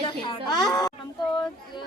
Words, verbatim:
हमको